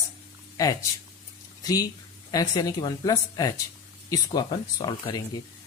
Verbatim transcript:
H, three x यानी कि one plus H, इसको अपन सॉल्व करेंगे।